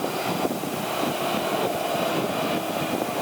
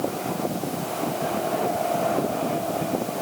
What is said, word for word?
(no speech)